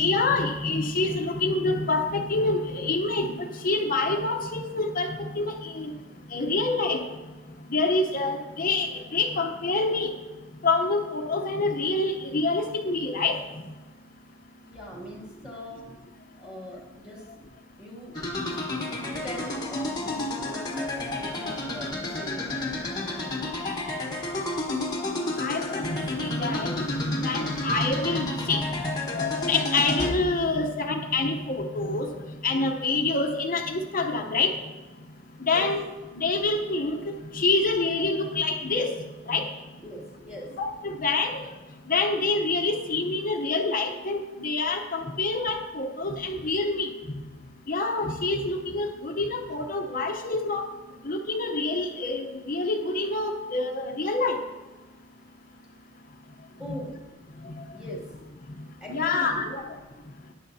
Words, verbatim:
Yeah, she's looking the perfect in an image, but she why not she's the perfect in a, in real life? There is a, they they compare me from the photos and the real realistic me, right? Yeah, means uh, uh, just you you can uh, what to say. I want to see guys that I will see that I will send any photos and uh, videos in uh, Instagram, right? Then Yes, they will think she's a really look like this, right? yes, yes. But when when they really see me in a real life, then they are comparing my photos and real me. Yeah, she is looking a good in a photo. Why she is not looking a real, uh, really good in a uh, real life? Oh, yes. Actually, Yeah,